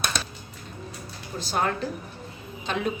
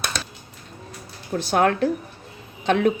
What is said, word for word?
ఇప్పుడు సాల్ట్, కల్లుప్పు,